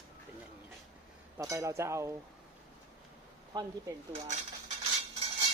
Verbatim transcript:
เป็นอย่างนี้ต่อไปเราจะเอาท่อนที่เป็นตัว